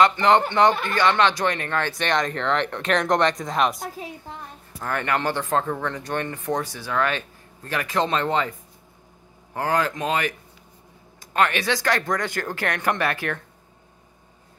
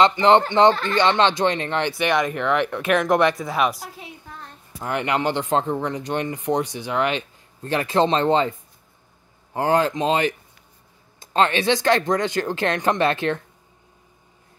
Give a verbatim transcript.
Nope, nope, nope. I'm not joining. All right, stay out of here. All right, Karen, go back to the house. Okay, bye. All right, now, motherfucker, we're gonna join the forces. All right, we gotta kill my wife. All right, Mike. All right, is this guy British? Karen, come back here.